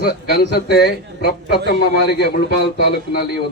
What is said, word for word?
ಅನ್ಸುತ್ತೆ ಪ್ರಪ್ರಥಮ ಬಾರಿಗೆ ಮುಳಬಾಗಿಲು ತಾಲೂಕಿನಲ್ಲಿ